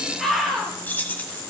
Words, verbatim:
(no speech)